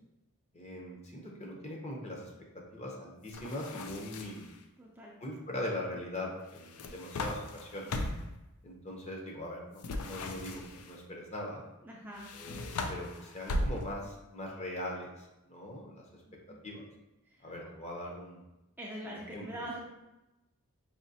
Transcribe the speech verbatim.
Em, siento que uno tiene como que las expectativas altísimas y muy, Total. muy fuera de la realidad en demasiadas ocasiones. Entonces digo, a ver, no, no, no digo que no esperes nada, Ajá. eh, pero que sean como más, más reales, ¿no? Las expectativas. A ver, te voy a dar un, Eso un iba a decir que me ejemplo. dabas